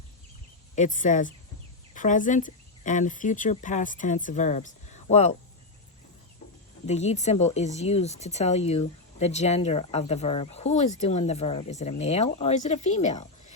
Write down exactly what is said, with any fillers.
it says present and future past tense verbs. Well, the yid symbol is used to tell you the gender of the verb. Who is doing the verb? Is it a male or is it a female?